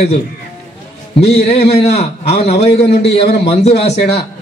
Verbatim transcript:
మీరేమైనా ఆ నవయుగం నుండి ఏమైనా మందు రాసాడా?